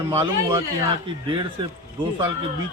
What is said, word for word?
मालूम हुआ कि यहाँ की डेढ़ से दो साल के बीच